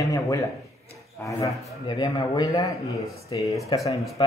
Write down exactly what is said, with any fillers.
mi abuela. Ah, ya. Vivía mi abuela y este, es casa de mis padres.